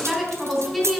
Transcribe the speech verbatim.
having trouble skipping